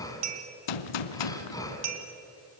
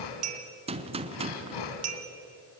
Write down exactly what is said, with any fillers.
(no speech)